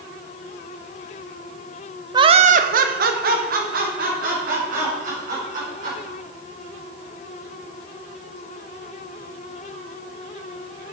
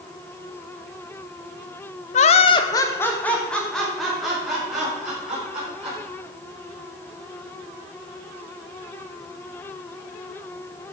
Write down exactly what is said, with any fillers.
(no speech)